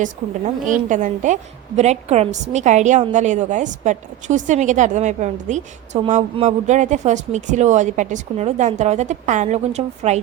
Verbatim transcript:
చేసుకుంటున్నాం. ఏంటంటే bread crumbs. మీకు ఐడియా ఉందా లేదో గైస్, బట్ చూస్తే మీకైతే అర్థమైపోయి ఉంటుంది. సో మా మా బుడ్డోడు అయితే ఫస్ట్ మిక్సీలో అది పెట్టేసుకున్నాడు. దాని తర్వాత అయితే ప్యాన్లో కొంచెం ఫ్రై